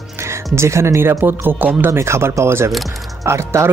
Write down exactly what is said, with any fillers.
যেখানে নিরাপদ ও কম দামে খাবার পাওয়া যাবে। আর তার